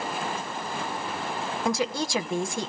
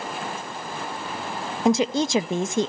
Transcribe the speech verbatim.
Into each of these, he